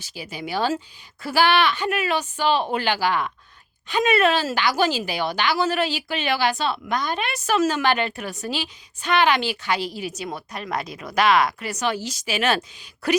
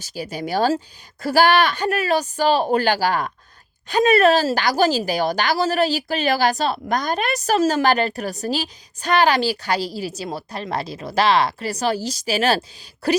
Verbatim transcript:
시게 되면 그가 하늘로서 올라가, 하늘은 낙원인데요. 낙원으로 이끌려가서 말할 수 없는 말을 들었으니 사람이 가히 이르지 못할 말이로다. 그래서 이 시대는 그리스도